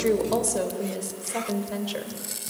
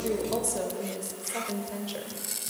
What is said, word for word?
Drew also for his second venture.